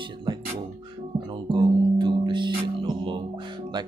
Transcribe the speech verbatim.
shit like whoa. I don't go through this shit no more. Like